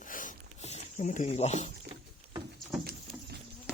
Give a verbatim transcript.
ยังไม่ถึงอีกหรอ